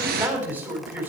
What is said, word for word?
Baptist or your